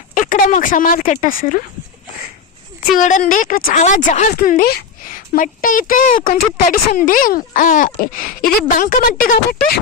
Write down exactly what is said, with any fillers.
ఇక్కడ మాకు సమాధి కట్టేస్తారు. చూడండి ఇక్కడ చాలా జారుతుంది. మట్టి అయితే కొంచెం తడిసింది. ఇది బంక మట్టి కాబట్టి